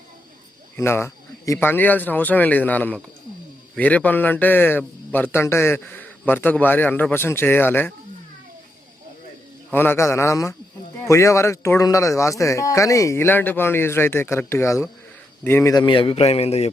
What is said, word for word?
విన్నావా? ఈ పని చేయాల్సిన అవసరం ఏం లేదు నానమ్మకు. వేరే పనులు అంటే భర్త అంటే భర్తకు భార్య హండ్రెడ్ పర్సెంట్ చేయాలి, అవునా కాదా నానమ్మ? పోయే వరకు తోడు ఉండాలి, అది వాస్తవే. కానీ ఇలాంటి పనులు చేసుడు అయితే కరెక్ట్ కాదు. దీని మీద మీ అభిప్రాయం ఏందో చెప్పు.